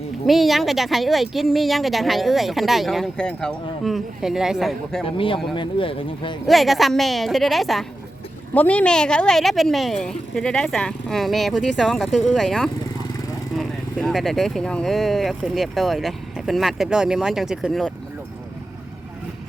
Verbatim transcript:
มียังก็จะให้เอื้อยกินมียังก็จะให้เอื้อยคันได้นะแพงเขาอืมเห็นได้ซะเมียบ่แม่นเอื้อยก็ยังแพงเอื้อยก็ซ้ำแม่สิได้ได้ซะบ่มีแม่ก็เอื้อยแล้วเป็นแม่สิได้ได้ซะเออแม่ผู้ที่สองก็คือเอื้อยเนาะขึ้นไปได้เด้อพี่น้องเอ้ยเอาขึ้นเรียบร้อยเลยให้เพิ่นมัดเรียบร้อยแม่มอนจังสิขึ้นรถ